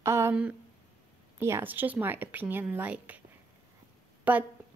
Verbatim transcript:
Um, yeah, it's just my opinion, like, but